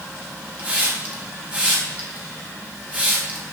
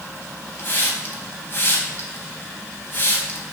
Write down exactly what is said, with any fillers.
(no speech)